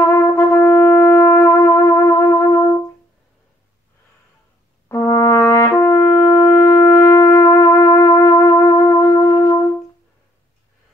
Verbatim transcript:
(no speech)